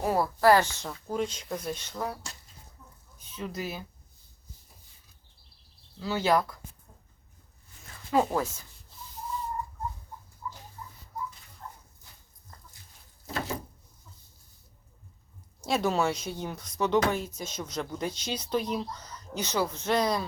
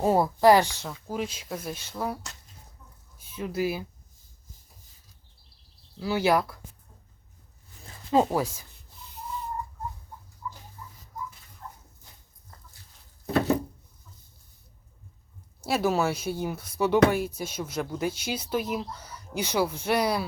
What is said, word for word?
О, перша курочка зайшла сюди. Ну як? Ну ось. Я думаю, що їм сподобається, що вже буде чисто їм і що вже